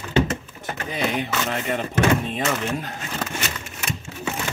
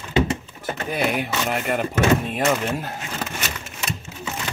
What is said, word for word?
today what I gotta put in the oven